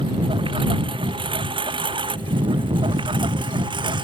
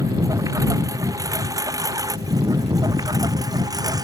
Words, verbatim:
(no speech)